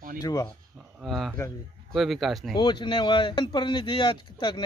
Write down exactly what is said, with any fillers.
पानी हुआ, कोई विकास नहीं, कुछ नहीं हुआ, जनप्रतिनिधि आज तक नहीं।